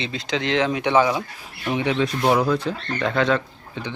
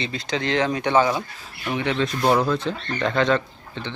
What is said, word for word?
এই বীজটা দিয়ে আমি এটা লাগালাম এবং এটা বেশ বড় হয়েছে। দেখা যাক এটা